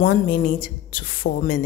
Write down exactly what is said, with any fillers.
one minute to four minutes.